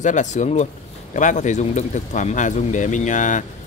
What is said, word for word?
rất là sướng luôn. Các bác có thể dùng đựng thực phẩm, à dùng để mình à,